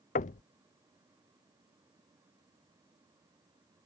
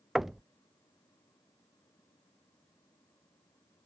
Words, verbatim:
(no speech)